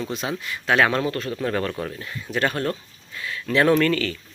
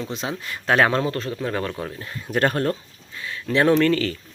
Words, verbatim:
চান তাহলে আমার মতো ওষুধ আপনারা ব্যবহার করবেন, যেটা হলো ন্যানোমিন ই।